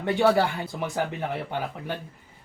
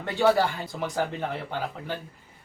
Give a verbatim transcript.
medyo agahan. So magsabi na kayo para pag nag